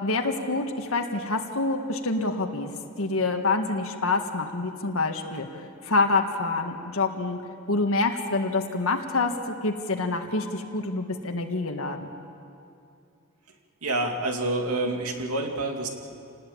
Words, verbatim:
wäre es gut, ich weiß nicht, hast du bestimmte Hobbys, die dir wahnsinnig Spaß machen, wie zum Beispiel Fahrradfahren, Joggen, wo du merkst, wenn du das gemacht hast, geht es dir danach richtig gut und du bist energiegeladen? Ja, also ähm, ich spiele Volleyball, das